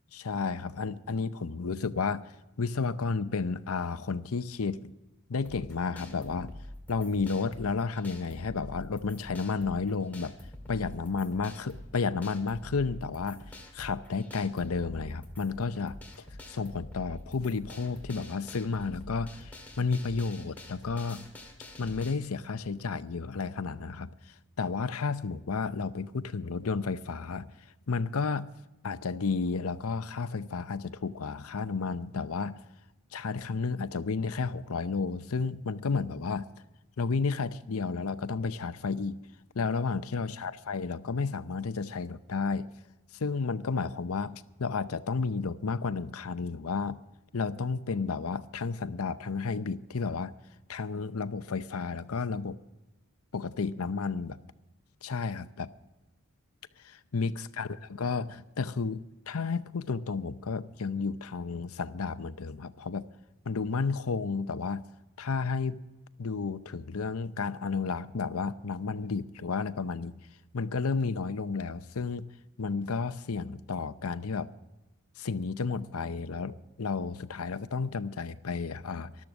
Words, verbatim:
ใช่ครับอันอันนี้ผมรู้สึกว่าวิศวกรเป็นอ่าคนที่คิดได้เก่งมากครับแบบว่าเรามีรถแล้วเราทำยังไงให้แบบว่ารถมันใช้น้ำมันน้อยลงแบบประหยัดน้ำมันมากขึ้นประหยัดน้ำมันมากขึ้นแต่ว่าขับได้ไกลกว่าเดิมอะไรครับมันก็จะส่งผลต่อผู้บริโภคที่แบบว่าซื้อมาแล้วก็มันมีประโยชน์แล้วก็มันไม่ได้เสียค่าใช้จ่ายเยอะอะไรขนาดนั้นนะครับแต่ว่าถ้าสมมติว่าเราไปพูดถึงรถยนต์ไฟฟ้า มันก็อาจจะดีแล้วก็ค่าไฟฟ้าอาจจะถูกกว่าค่าน้ำมันแต่ว่าชาร์จครั้งหนึงอาจจะวิ่งได้แค่หกร้อยโลซึ่งมันก็เหมือนแบบว่าเราวิ่งได้แค่ทีเดียวแล้วเราก็ต้องไปชาร์จไฟอีกแล้วระหว่างที่เราชาร์จไฟเราก็ไม่สามารถที่จะใช้รถได้ซึ่งมันก็หมายความว่าเราอาจจะต้องมีรถมากกว่าหนึ่งคันหรือว่าเราต้องเป็นแบบว่าทั้งสันดาปทั้งไฮบริดที่แบบว่าทั้งระบบไฟฟ้าแล้วก็ระบบปกติน้ำมันแบบใช่ครับแบบ มิกซ์กันแล้วก็แต่คือถ้าให้พูดตรงๆผมก็แบบยังอยู่ทางสันดาปเหมือนเดิมครับเพราะแบบมันดูมั่นคงแต่ว่าถ้าให้ดูถึงเรื่องการอนุรักษ์แบบว่าน้ำมันดิบหรือว่าอะไรประมาณนี้มันก็เริ่มมีน้อยลงแล้วซึ่งมันก็เสี่ยงต่อการที่แบบสิ่งนี้จะหมดไปแล้วเราสุดท้ายเราก็ต้องจำใจไปอ่า